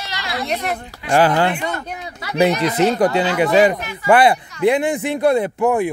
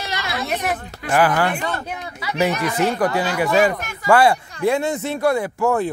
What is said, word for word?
Ajá. veinticinco tienen que ser. Vaya, vienen cinco de pollo.